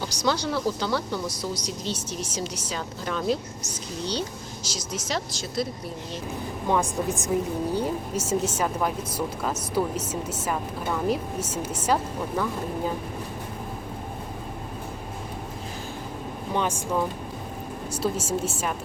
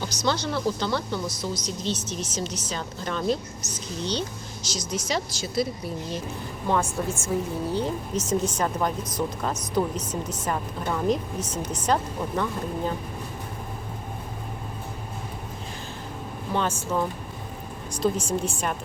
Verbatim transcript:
Обсмажена у томатному соусі двісті вісімдесят грамів, в склі шістдесят чотири гривні. Масло від своєї лінії вісімдесят два відсотки, сто вісімдесят грамів, вісімдесят одна гривня. Масло сто вісімдесят